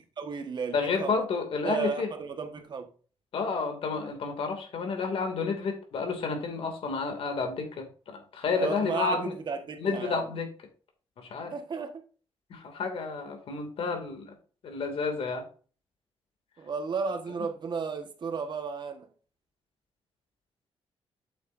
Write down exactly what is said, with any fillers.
أو ال ده غير بيكهام، برضه الاهلي آه، أحمد فيه. رمضان بيكهام. اه انت ما انت ما تعرفش كمان الاهلي عنده ندفيد بقاله سنتين اصلا قاعد على الدكه. تخيل آه، الاهلي مقعد مقعد ندفد على الدكة ندفيد على يعني. الدكه. مش عارف. حاجه في منتهى ال- اللذاذه يعني. والله العظيم ربنا يسترها بقى معانا.